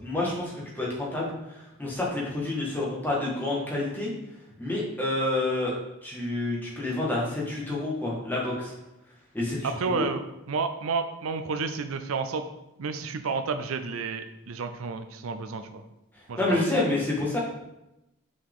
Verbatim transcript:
Moi, je pense que tu peux être rentable. Bon, certes, les produits ne seront pas de grande qualité, mais euh, tu, tu peux les vendre à sept huit euros, quoi, la box. Et c'est du Après, ouais, coup. moi, moi, moi, mon projet, c'est de faire en sorte, même si je suis pas rentable, j'aide les, les gens qui, ont- qui sont dans le besoin, tu vois. Moi, Non, mais je j'aime. sais, mais c'est pour ça.